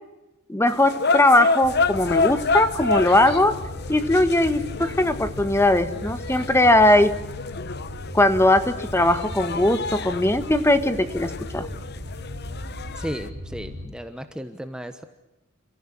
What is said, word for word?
Mejor trabajo como me gusta, como lo hago, y fluye y surgen oportunidades, ¿no? Siempre hay, cuando haces tu trabajo con gusto, con bien, siempre hay quien te quiera escuchar. Sí, sí, y además que el tema es